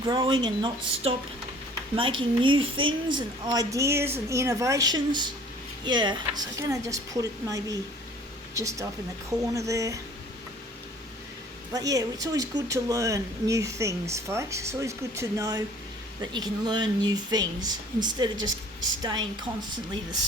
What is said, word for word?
growing and not stop making new things and ideas and innovations. Yeah, so I'm going to just put it maybe just up in the corner there. But yeah, it's always good to learn new things, folks. It's always good to know that you can learn new things instead of just staying constantly the